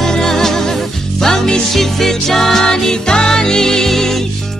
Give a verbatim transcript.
fa misy fetrany tany